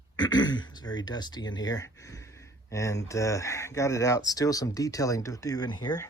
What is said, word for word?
It's very dusty in here. And uh, got it out. Still some detailing to do in here.